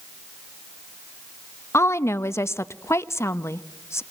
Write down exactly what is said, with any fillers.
All I know is I slept quite soundly.